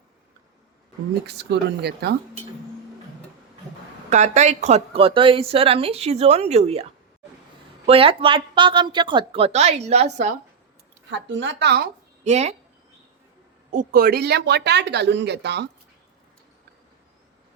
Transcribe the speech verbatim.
Mix करून घेता. आता एक खतखतो येयसर आमी शिजोवन घेवया. पळयात वाटपाक आमच्या खतखतो आयिल्लो आसा. हातून आतां हांव हें उकडिल्लें बटाट घालून घेता.